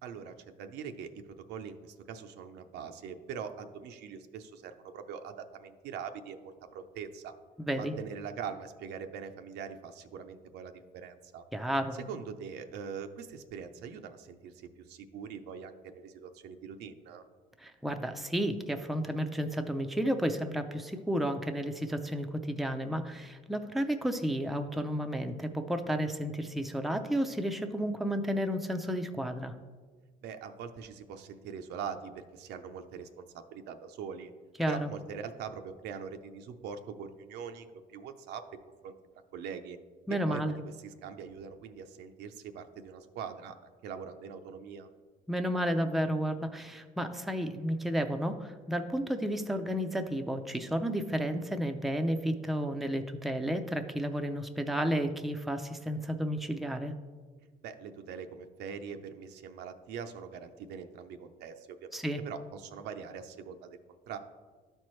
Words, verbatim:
Allora, c'è da dire che i protocolli in questo caso sono una base, però a domicilio spesso servono proprio adattamenti rapidi e molta prontezza. Vedi? Mantenere la calma e spiegare bene ai familiari fa sicuramente poi la differenza. Chiaro. Secondo te, eh, queste esperienze aiutano a sentirsi più sicuri poi anche nelle situazioni di routine? Guarda, sì, chi affronta emergenze a domicilio poi sembra più sicuro anche nelle situazioni quotidiane, ma lavorare così autonomamente può portare a sentirsi isolati o si riesce comunque a mantenere un senso di squadra? Beh, a volte ci si può sentire isolati perché si hanno molte responsabilità da soli, però Chiaro? molte realtà proprio creano reti di supporto con riunioni, gruppi WhatsApp e confronti tra colleghi. E Meno poi vedi, male. questi scambi aiutano quindi a sentirsi parte di una squadra, anche lavorando in autonomia. Meno male davvero, guarda. Ma sai, mi chiedevo, no? Dal punto di vista organizzativo, ci sono differenze nei benefit o nelle tutele tra chi lavora in ospedale e chi fa assistenza domiciliare? Beh, le tutele come ferie, permessi e malattia sono garantite in entrambi i contesti, ovviamente, però Sì. possono variare a seconda del contratto.